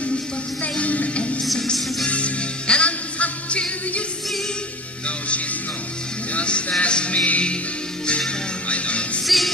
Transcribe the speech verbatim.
For fame and success, and I'm hot too, you see. No, she's not. Just ask me. I know. See.